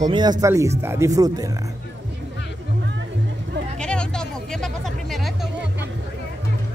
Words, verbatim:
Comida está lista, disfrútenla. ¿Quieres el tomo? ¿Quién va a pasar primero? ¿Esto o qué?